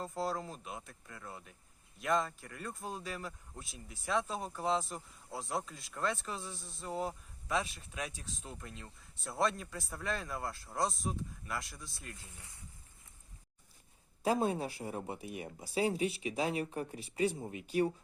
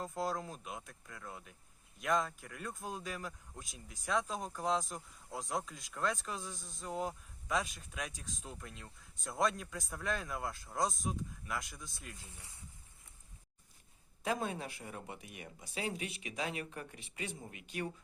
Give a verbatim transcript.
форуму «Дотик природи». Я, Кирилюк Володимир, учень десятого класу ОЗОК Лішковецького ЗСЗО перших-третіх ступенів. Сьогодні представляю на ваш розсуд наше дослідження. Темою нашої роботи є басейн річки Данівка крізь призму віків